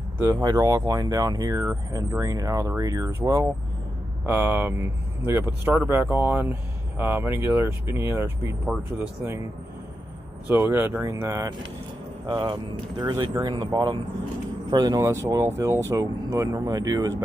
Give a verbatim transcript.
the hydraulic line down here and drain it out of the radiator as well. Um, we gotta put the starter back on. Um, I didn't get other, any other speed parts for this thing, so we gotta drain that. Um, there is a drain on the bottom. Probably know that's oil fill, so what normally I do is